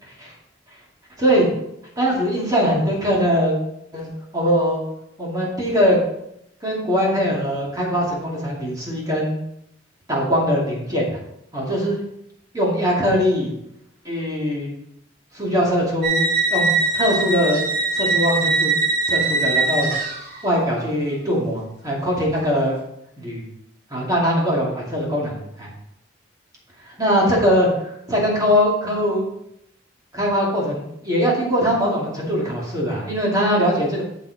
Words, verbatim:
所以当时印象很深刻的，我我们第一个跟国外配合开发成功的产品是一根导光的零件啊，就是用亚克力与塑胶射出，用特殊的射出方式射出的，然后外表去镀膜，哎 ，coating 那个铝啊，让它能够有反射的功能，哎。那这个在跟客户客户开发过程也要经过它某种程度的考试啦，因为他要了解这个